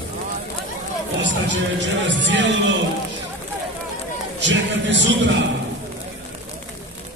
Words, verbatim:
Ostaće večeras cijelu noć, čekati sutra.